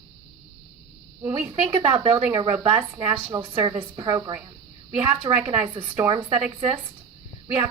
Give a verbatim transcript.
When we think about building a robust national service program, we have to recognize the storms that exist. We have